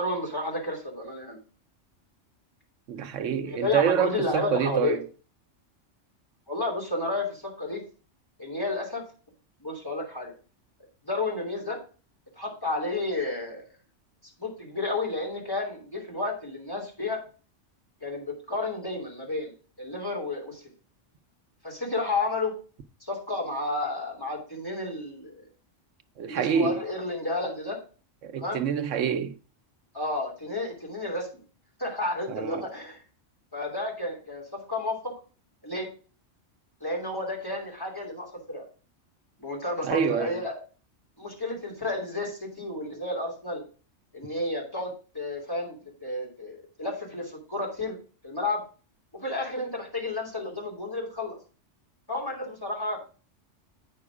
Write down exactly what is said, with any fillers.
طبعا بصراحه ده كارثه بقى يعني. ده حقيقي. انت نضيع ايه رايك مجهود في اللعيبه الصفقه اللي دي طيب؟ حواليه. والله بص، انا رايي في الصفقه دي ان هي للاسف، بص اقول لك حاجه، داروين نونيز ده اتحط عليه سبوت كبير قوي، لان كان جه في الوقت اللي الناس فيها كانت بتقارن دايما ما بين الليفر والسيتي. فالسيتي راحوا عملوا صفقه مع مع التنين ال- اللي اسمه الحقيقي. ايرلينج هالاند ده. تمام. التنين الحقيقي. اه التنين التنين الرسمي. عارف انت اللي اه هو. فده كان كان صفقه موفقه. ليه؟ لان هو ده كان الحاجه اللي ناقصه الفرقه بمنتهى البساطه. ايوه ايوه. هي مشكله الفرق اللي زي السيتي واللي زي الارسنال ان هي بتقعد ت- فاهم ت- ت- تلفف في الكوره كتير في الملعب، وفي الاخر انت محتاج اللمسه اللي قدام الجون اللي بتخلص. فهم الناس بصراحه